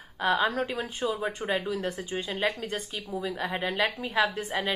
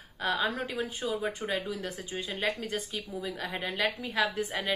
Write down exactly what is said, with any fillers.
uh, I'm not even sure what should I do in the situation. Let me just keep moving ahead and let me have this energy